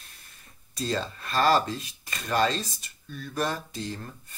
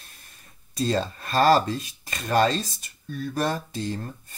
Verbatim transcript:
Der Habicht kreist über dem